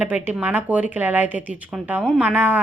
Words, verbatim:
పెట్టి మన కోరికలు ఎలా అయితే తీర్చుకుంటామో మన